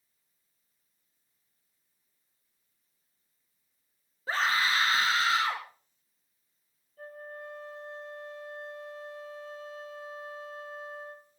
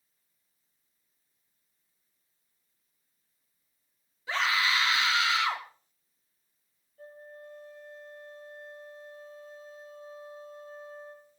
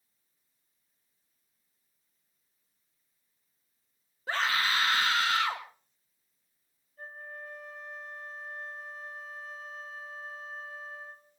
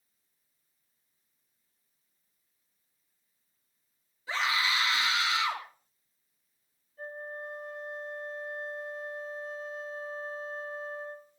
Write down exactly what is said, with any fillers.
(no speech)